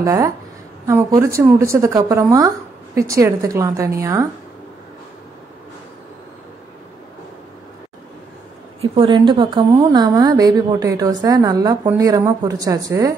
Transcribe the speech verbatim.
நம்ம பொரிச்சு முடிச்சதுக்கு அப்புறமா பிச்சு எடுத்துக்கலாம் தனியா. இப்போ ரெண்டு பக்கமும் நாம பேபி பொட்டேட்டோஸை நல்லா பொன்னிறமா பொரிச்சாச்சு.